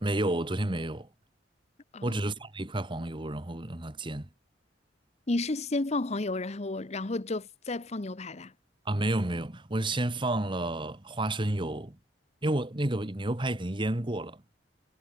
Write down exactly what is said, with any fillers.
没有，昨天没有，我只是放了一块黄油，然后让它煎。你是先放黄油，然后然后就再放牛排的啊？啊，没有没有，我是先放了花生油，因为我那个牛排已经腌过了。